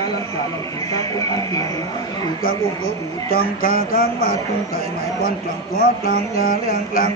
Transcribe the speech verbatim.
Cả lòng chúng ta cũng ăn tiền đủ các bộ gỗ đủ trong tha tháng ba chung tại mãi quan trọng có trang nhà leng lang